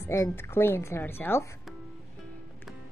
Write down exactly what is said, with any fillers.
and cleans herself.